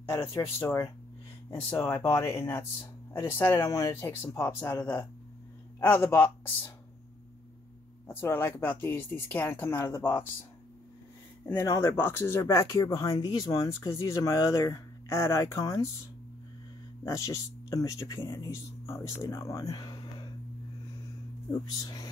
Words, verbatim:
at a thrift store, and so I bought it, and that's I decided I wanted to take some pops out of the out of the box. That's what I like about these. These can come out of the box. And then all their boxes are back here behind these ones, because these are my other ad icons. That's just a Mister Peanut. He's obviously not one. Oops.